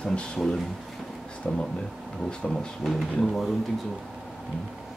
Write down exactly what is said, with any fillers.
Some swollen stomach there. The whole stomach swollen here. No, I don't think so. Hmm.